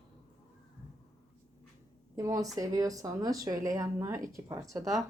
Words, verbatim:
Limon seviyorsanız şöyle yanına iki parça da